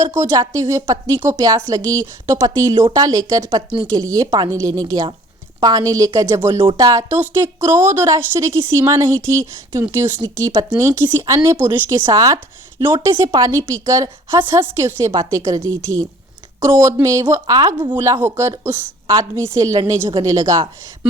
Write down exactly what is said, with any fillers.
को जाते हुए पत्नी को प्यास लगी तो पति लोटा लेकर पत्नी के लिए पानी लेने गया। पानी लेकर जब वो लौटा तो उसके क्रोध और आश्चर्य की सीमा नहीं थी, क्योंकि उसकी पत्नी किसी अन्य पुरुष के साथ लोटे से पानी पीकर हंस हंस के उससे बातें कर रही थी। क्रोध में वो आग बबूला होकर उस आदमी से लड़ने झगड़ने लगा,